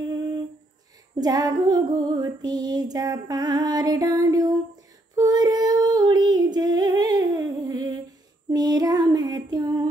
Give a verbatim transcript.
जागुगुती जा पार डांडियो फुर उड़ी जे मेरा मैं त्यों